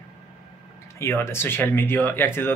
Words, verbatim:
یا در سوشال میدیا یک تعداد